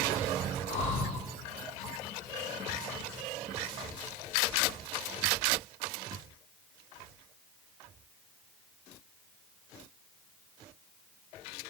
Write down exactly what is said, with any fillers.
(no speech)